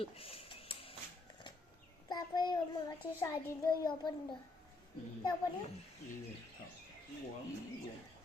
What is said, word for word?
Papa, your mouth is hiding. You open the. You open it.